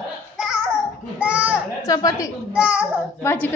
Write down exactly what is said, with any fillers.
चपाती भाजी